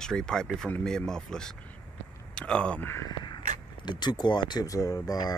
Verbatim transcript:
Straight piped it from the mid mufflers. Um, the two quad tips are about